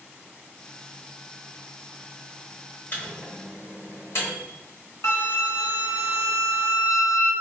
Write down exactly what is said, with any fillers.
(no speech)